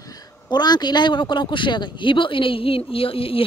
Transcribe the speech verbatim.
quraanka ilaahay wuxuu kala ku sheegay hibo inay yihiin iyo